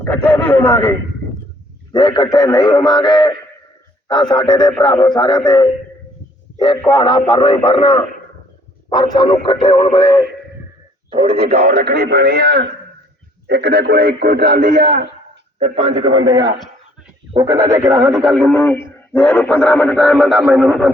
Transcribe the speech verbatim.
ਇਕੱਠੇ ਵੀ ਹੋਵਾਂਗੇ। ਜੇ ਇਕੱਠੇ ਨਹੀਂ ਹੋਵਾਂਗੇ ਤਾਂ ਸਾਡੇ ਦੇ ਭਰਾਵੋ ਸਾਰਿਆਂ ਤੇ ਇਹ ਕੁਹਾੜਾ ਭਰਨਾ ਹੀ ਭਰਨਾ। ਪਰ ਸਾਨੂੰ ਇਕੱਠੇ ਹੋਣ ਵੇਲੇ ਥੋੜੀ ਜਿਹੀ ਗੌਰ ਰੱਖਣੀ ਪੈਣੀ ਆ। ਇੱਕ ਦੇ ਕੋਲ ਇੱਕੋ ਟਰਾਲੀ ਆ ਤੇ ਪੰਜ ਕੁ ਬੰਦੇ ਆ। ਉਹ ਕਹਿੰਦਾ ਜੇ ਗਰਾਹਾਂ ਦੀ ਗੱਲ ਨਹੀਂ, ਜੇ ਇਹਨੂੰ ਪੰਦਰਾਂ ਮਿੰਟ ਟਾਈਮ ਮਿਲਦਾ ਮੈਨੂੰ